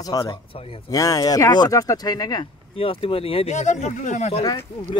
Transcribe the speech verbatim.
छ यहाँ यहाँ जस्तो छैन क्या यहाँ अस्ति मैले यही देखेँ